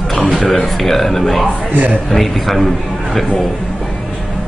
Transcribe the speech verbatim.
and do everything at N M E. Yeah. And he became a bit more